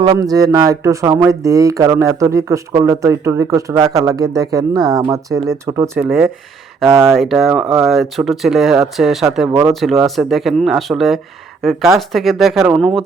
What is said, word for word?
বললাম যে না একটু সময় দেই, কারণ এত রিকোয়েস্ট করলে তো একটু রিকোয়েস্ট রাখা লাগে। দেখেন না আমার ছেলে, ছোট ছেলে, এটা ছোট ছেলে আছে, সাথে বড় ছেলে আছে। দেখেন আসলে কাছ থেকে দেখার অনুভূতি